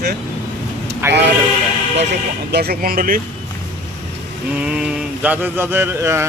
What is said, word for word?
আর দর্শক দর্শক মণ্ডলী, যাদের যাদের